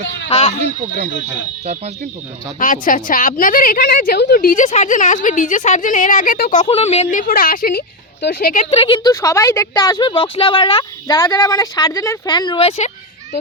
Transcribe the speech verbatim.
আচ্ছা আচ্ছা, আপনাদের এখানে যেহেতু ডিজে সার্জেন আসবে, ডিজে সার্জেন এর আগে তো কখনো মেদিনীপুরে আসেনি, তো সেক্ষেত্রে কিন্তু সবাই দেখতে আসবে বক্স লাভাররা, যারা যারা মানে সার্জেনের ফ্যান রয়েছে।